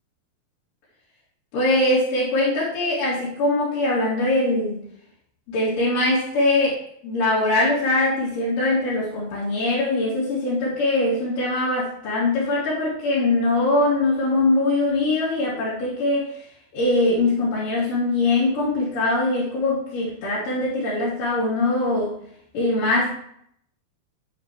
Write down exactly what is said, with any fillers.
Pues te cuento que así como que hablando del, del tema este laboral, o sea, diciendo entre los compañeros y eso sí siento que es un tema bastante fuerte porque no, no somos muy unidos y aparte que eh, mis compañeros son bien complicados y es como que tratan de tirarle hasta a uno eh, más